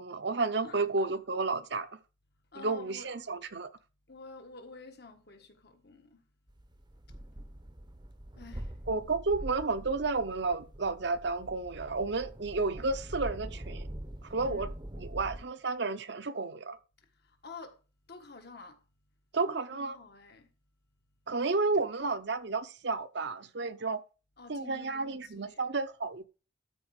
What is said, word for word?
嗯，我反正回国我就回我老家了，一个啊，我无限小城。我我我也想回去考公了。唉，我高中朋友好像都在我们老老家当公务员儿，我们有一个四个人的群，除了我以外，他们三个人全是公务员儿，哦，都考上了，都考上很了。好哎。可能因为我们老家比较小吧，所以就哦，竞竞争压争不力什么相激烈。对好一点。